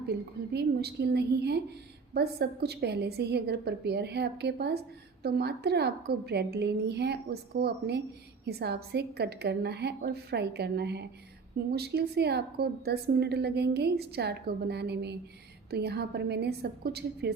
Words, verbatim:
बिल्कुल भी मुश्किल नहीं है। बस सब कुछ पहले से ही अगर प्रिपेयर है आपके पास तो मात्र आपको ब्रेड लेनी है, उसको अपने हिसाब से कट करना है और फ्राई करना है। मुश्किल से आपको दस मिनट लगेंगे इस चाट को बनाने में। तो यहाँ पर मैंने सब कुछ फिर